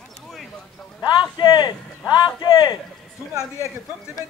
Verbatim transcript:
Nachgehen! Nachgehen! Zumachen die Ecke, fünfzehn Meter.